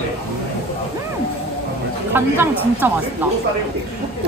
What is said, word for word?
음! 간장 진짜 맛있다.